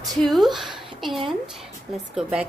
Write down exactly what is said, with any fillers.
two, and let's go back